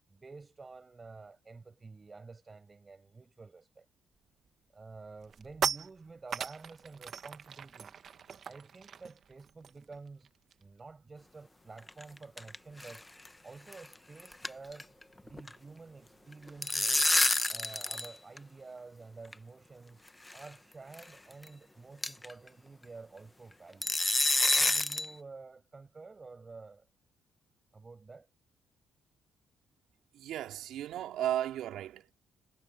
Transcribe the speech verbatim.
based on uh, empathy, understanding, and mutual respect. Uh, when used with awareness and responsibility, I think that Facebook becomes not just a platform for connection, but also a space where these human experiences, uh, our ideas, and our emotions are shared, and most importantly, they are also valued. Uh, would you uh, concur or uh, about that? Yes, you know, uh, you're right.